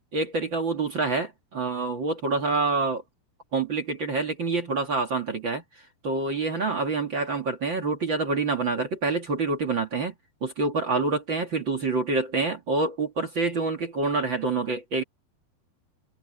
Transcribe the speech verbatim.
एक तरीका वो दूसरा है, अ, वो थोड़ा सा कॉम्प्लिकेटेड है, लेकिन ये थोड़ा सा आसान तरीका है। तो ये है ना, अभी हम क्या काम करते हैं, रोटी ज़्यादा बड़ी ना बना करके पहले छोटी रोटी बनाते हैं, उसके ऊपर आलू रखते हैं, फिर दूसरी रोटी रखते हैं, और ऊपर से जो उनके कॉर्नर है दोनों के, एक